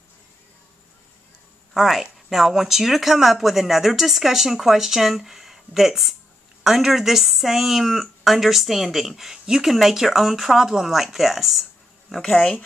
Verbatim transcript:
All right, now I want you to come up with another discussion question that's under this same understanding. You can make your own problem like this, okay?